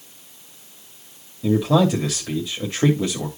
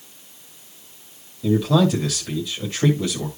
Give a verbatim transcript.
In reply to this speech, a treat was